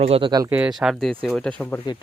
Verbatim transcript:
গতকালকে সার দিয়েছে ওইটা সম্পর্কে